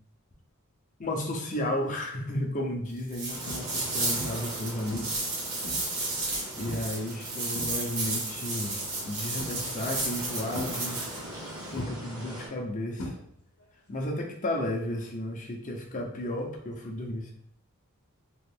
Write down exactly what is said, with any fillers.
uma social, como dizem, né? Eu estava com os amigos. E aí estou realmente desnecessário, enjoado, com dor de cabeça. Mas até que tá leve, assim, eu achei que ia ficar pior porque eu fui dormir